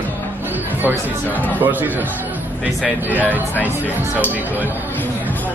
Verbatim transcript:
Four Seasons. Four Seasons. They said yeah, it's nice here, so we could.